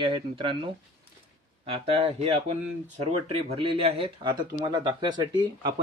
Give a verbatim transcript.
आहेत मित्रांनो. आता हे आपण सर्व ट्रे भरलेले आहेत. आता तुम्हाला दाखवण्यासाठी आपण